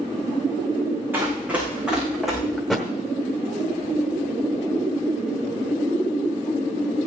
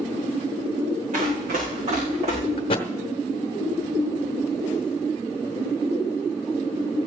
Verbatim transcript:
(no speech)